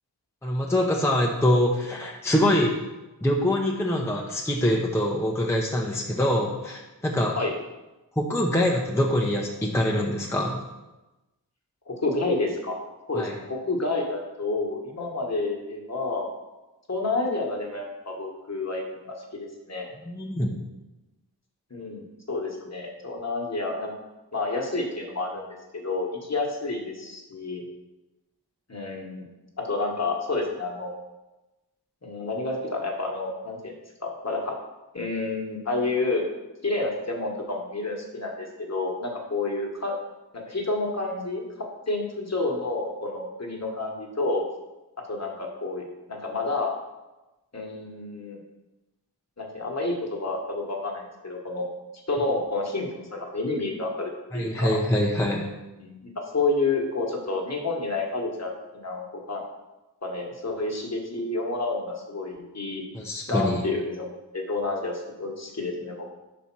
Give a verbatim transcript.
あの、松岡さん、えっと、すごい旅行に行くのが好きということをお伺いしたんですけど、なんか、はい。国外だとどこにや行かれるんですか？国外ですか？そうですね。はい。国外だと、今まででは、東南アジアがでもやっぱ僕は行くのが好きですね。うん。うん、そうですね。東南アジア、なんまあ安いっていうのもあるんですけど、行きやすいですし、うん、あとなんか、そうですね。あの、うん、何が好きかなやっぱあの、なんていうんですか。まだか、うん、ああいう綺麗な建物とかも見るの好きなんですけど、なんかこういうか、なんか人の感じ、発展途上のこの国の感じと、あとなんかこういう、なんかまだ、うーん、なんていうの、あんまいい言葉かどうかわかんないんですけど、この人のこの貧富の差が目に見えてわかるってはいはいいうか、はいはい。うん、なんかそういう、こうちょっと日本にないカルチャー的なのとか、ぱね、そういう刺激をもらうのがすごいいい確かに。なっていうふうに思って、東南アジアすごい好きですね、僕。